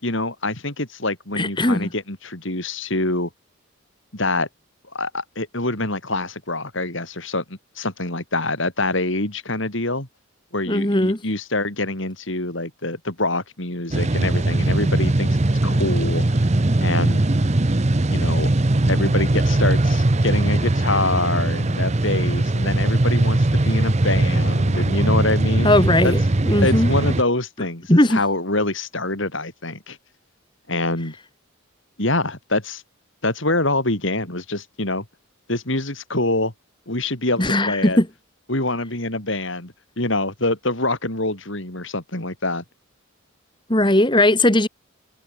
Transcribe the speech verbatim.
you know, I think it's like when you kind of get introduced to that, uh, it, it would have been like classic rock, I guess, or something, something like that at that age kind of deal, where you, mm-hmm. you, you start getting into like the, the rock music and everything, and everybody thinks it's cool, and, you know, everybody gets starts getting a guitar and a bass, and then everybody wants to be in a band. You know what I mean? Oh, right. That's, mm-hmm. that's one of those things. That's how it really started, I think. And yeah, that's that's where it all began. Was just, you know, this music's cool. We should be able to play it. We want to be in a band. You know, the the rock and roll dream or something like that. Right, right. So did you